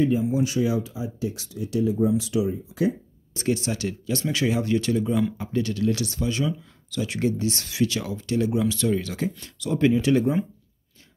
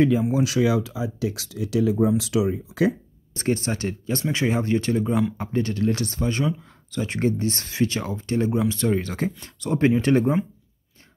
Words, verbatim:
I'm going to show you how to add text to a Telegram story. Okay, let's get started. Just make sure you have your Telegram updated to the latest version so that you get this feature of Telegram stories. Okay, so open your Telegram.